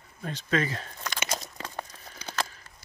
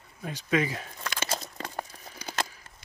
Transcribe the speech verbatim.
Nice big